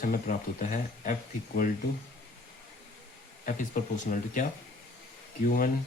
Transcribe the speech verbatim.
हमें प्राप्त होता है F equal to F is proportional to क्या क्यू वन